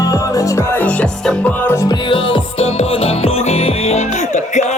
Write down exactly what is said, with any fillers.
Щастя поруч, мріяла з тобою навкруги.